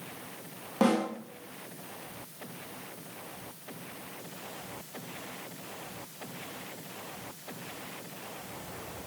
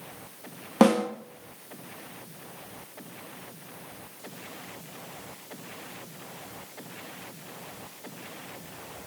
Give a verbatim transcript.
(no speech)